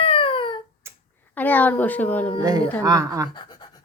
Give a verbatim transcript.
আরে আর বসে বলো না।